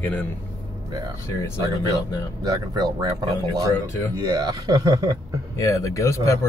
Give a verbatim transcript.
in yeah. seriously in the mouth now. Yeah, I can feel it ramping up a lot. Throat too. Yeah. Yeah, the ghost pepper